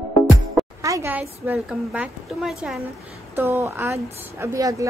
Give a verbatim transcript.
Hi guys, welcome back to my channel. तो आज अभी अगला